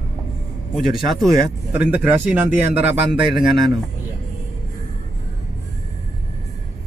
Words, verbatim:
Oh jadi satu ya, ya. Terintegrasi nanti antara pantai dengan anu.